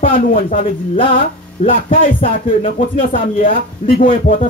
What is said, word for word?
Pas nous, ça veut dire là, la caille ça que dans le continent Samia, il y a une importance